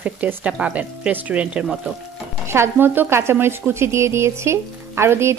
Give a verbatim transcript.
টেস্টটা পাবেন রেস্টুরেন্টের মতো। স্বাদমতো কাঁচামরিচ কুচি দিয়ে দিয়েছি, আরো দিয়ে